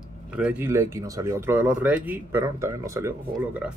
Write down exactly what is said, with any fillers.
Reggie Lecky, nos salió otro de los Reggie, pero también nos salió holográfico.